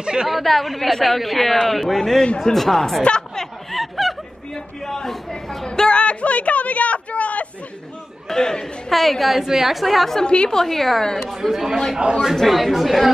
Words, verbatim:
Oh, that would be so cute. Went in tonight. Stop it. The F B I. They're actually coming after us. Hey guys, we actually have some people here.